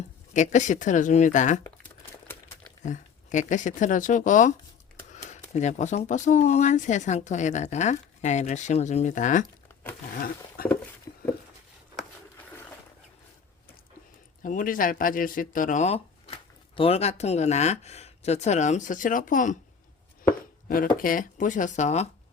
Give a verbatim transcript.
깨끗이 털어줍니다. 자, 깨끗이 털어주고 이제 뽀송뽀송한 새 상토에다가 야이를 심어줍니다. 자, 물이 잘 빠질 수 있도록 돌 같은 거나 저처럼 스티로폼 이렇게 부셔서